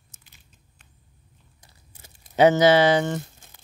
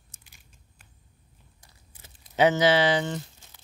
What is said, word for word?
And then